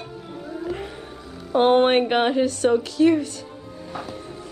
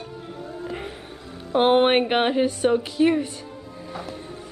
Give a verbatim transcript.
Oh my gosh, it's so cute.